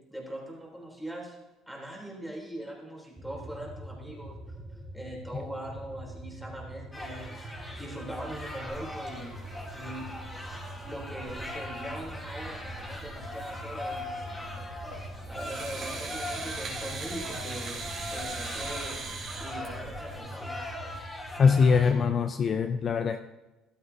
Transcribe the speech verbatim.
de pronto no conocías a nadie de ahí, era como si todos fueran tus amigos, eh, todos jugábamos así sanamente, disfrutábamos el momento y, y lo que queríamos hacer demasiadas horas. La verdad, es muy único que Así es, hermano, así es, la verdad.